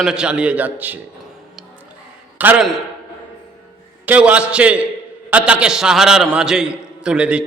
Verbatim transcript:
চালিয়ে যাচ্ছে। কারণ কেউ আসছে আর তাকে সাহারার মাঝেই তুলে দিচ্ছে।